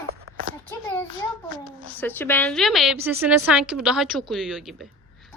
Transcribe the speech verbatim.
Saçı benziyor bu. Saçı benziyor ama elbisesine sanki bu daha çok uyuyor gibi.